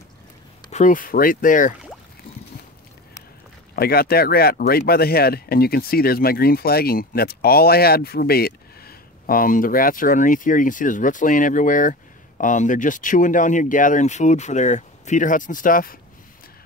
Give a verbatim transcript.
Proof right there. I got that rat right by the head, and you can see there's my green flagging. That's all I had for bait. Um, the rats are underneath here. You can see there's roots laying everywhere. Um, they're just chewing down here, gathering food for their feeder huts and stuff.